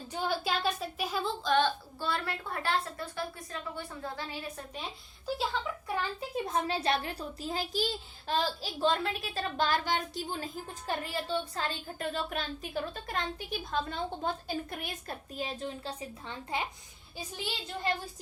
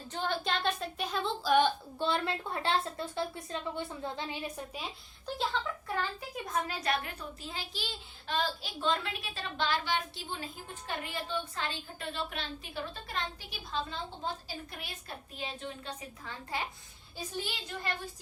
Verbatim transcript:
जो क्या कर सकते हैं, वो गवर्नमेंट को हटा सकते हैं, उसका किस तरह का कोई समझौता नहीं रख सकते हैं। तो यहाँ पर क्रांति की भावना जागृत होती है कि आ, एक गवर्नमेंट की तरफ बार बार कि वो नहीं कुछ कर रही है तो सारी इकट्ठे हो जाओ, क्रांति करो। तो क्रांति की भावनाओं को बहुत इनकरेज करती है जो इनका सिद्धांत है, इसलिए जो है वो